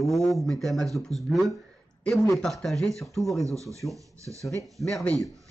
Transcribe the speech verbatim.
vous mettez un max de pouces bleus et vous les partagez sur tous vos réseaux sociaux. Ce serait merveilleux.